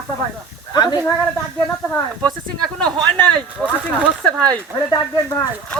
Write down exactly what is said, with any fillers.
আচ্ছা ভাই আমি প্রসেসিং এখনো হয় নাই, প্রসেসিং হচ্ছে ভাই, ডাক দেন ভাই।